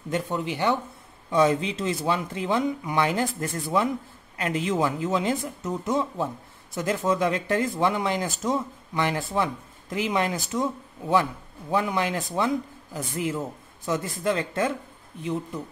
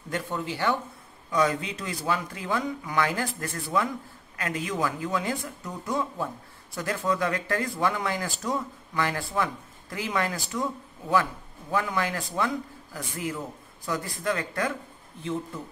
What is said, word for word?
Therefore we have uh, V two is one three one minus this is one and U one. U one is two two one. So therefore the vector is one minus two minus one. three minus two, one. one minus one, zero. So this is the vector U two.